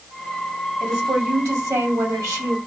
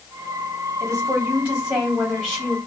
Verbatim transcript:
It is for you to say whether she is